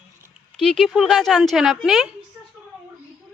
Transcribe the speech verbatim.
কি কি ফুল গাছ আনছেন আপনি?